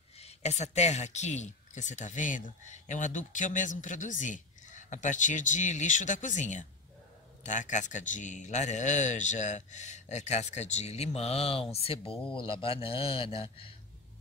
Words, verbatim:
Essa terra aqui, que você está vendo, é um adubo que eu mesmo produzi, a partir de lixo da cozinha. Tá? Casca de laranja, casca de limão, cebola, banana,